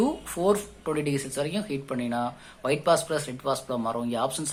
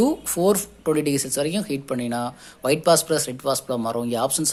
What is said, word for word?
Two four twenty degree Celsius வரைக்கும் heat பண்ணினா white phosphorus red phosphorus மாறும். இங்கே ஆப்ஷன்ஸ்